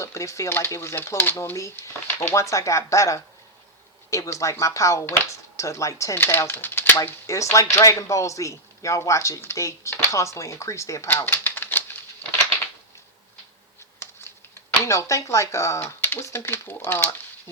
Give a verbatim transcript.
but it felt like it was imploding on me. But once I got better, it was like my power went to like ten thousand. Like, it's like Dragon Ball Z. Y'all watch it. They constantly increase their power. You know, think like, uh, what's them people, uh,